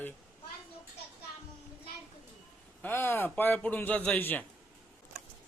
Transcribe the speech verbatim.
हा पाया पडून जात जायच्या.